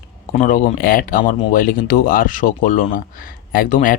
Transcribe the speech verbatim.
কোনো রকম অ্যাড আমার মোবাইলে কিন্তু আর শো করলো না, একদম অ্যাড